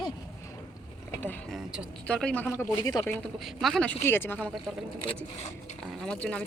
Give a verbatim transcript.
তরকারি মাখা মাখা বড়ি দিয়ে তরকারি মতন মাখা না শুকিয়ে গেছে মাখা মাখা তরকারি মতন করেছি। আমার জন্য আমি